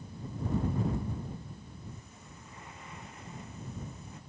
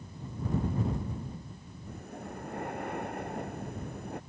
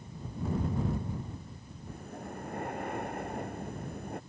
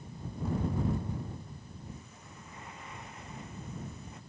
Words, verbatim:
(no speech)